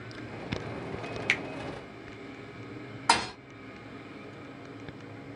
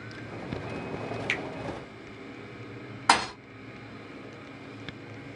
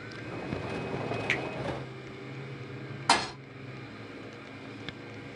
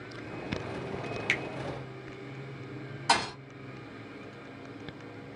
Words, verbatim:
(no speech)